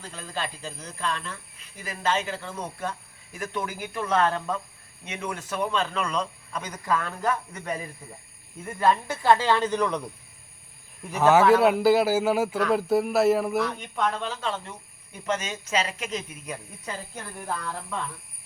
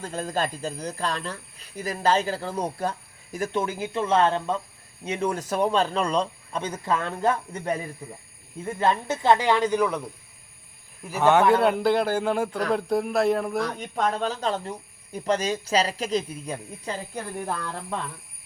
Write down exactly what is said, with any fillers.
നിങ്ങളിത് കാട്ടിത്തരുന്നത് കാണുക, ഇതുണ്ടായി കിടക്കണം നോക്കുക. ഇത് തുടങ്ങിയിട്ടുള്ള ആരംഭം, ഇനി ഉത്സവം വരണുള്ളൂ. അപ്പം ഇത് കാണുക, ഇത് വിലയിരുത്തുക. ഇത് രണ്ട് കടയാണ് ഇതിലുള്ളത്. രണ്ട് കടയെന്നാണ് ഇത്ര ഈ പടവലം കളഞ്ഞു. ഇപ്പം അത് ചിരക്ക കയറ്റിയിരിക്കുകയാണ്. ഈ ചിരക്കാണ് ഇത് ആരംഭമാണ്.